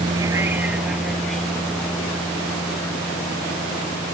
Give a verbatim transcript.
(no speech)